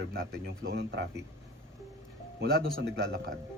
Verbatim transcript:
natin yung flow ng traffic mula doon sa naglalakad